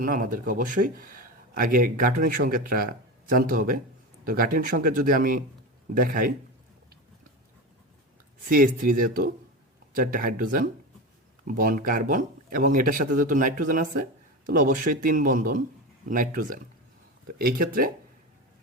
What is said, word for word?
আমাদেরকে অবশ্যই আগে গাঠনিক সংকেতটা জানতে হবে। তো গাঠনিক সংকেত যদি আমি দেখাই, সিএইচ থ্রি যেহেতু চারটে হাইড্রোজেন বন্ড কার্বন এবং এটার সাথে যেহেতু নাইট্রোজেন আছে তাহলে অবশ্যই তিন বন্ধন নাইট্রোজেন। তো এই ক্ষেত্রে